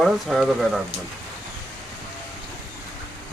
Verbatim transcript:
ছায়া জায়গায় রাখবেন।